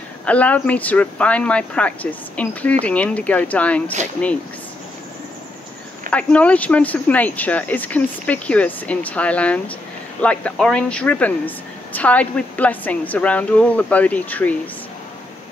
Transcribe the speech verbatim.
allowed me to refine my practice, including indigo dyeing techniques. Acknowledgement of nature is conspicuous in Thailand, like the orange ribbons tied with blessings around all the Bodhi trees.